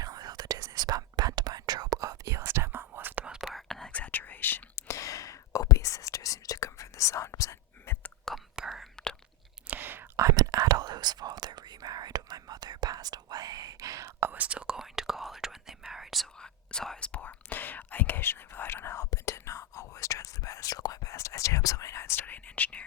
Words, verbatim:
with other Disney's pantomime trope of evil stepmom was for the most part an exaggeration. Opie's sister seems to come from this one hundred percent myth confirmed. I'm an adult whose father remarried when my mother passed away. I was still going to college when they married, so I, so I was poor. I occasionally relied on help and did not always dress the best, look my best. I stayed up so many nights studying engineering.